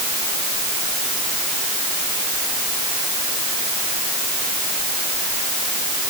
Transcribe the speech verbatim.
(no speech)